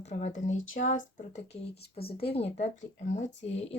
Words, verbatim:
проведений час, про такі якісь позитивні, теплі емоції. І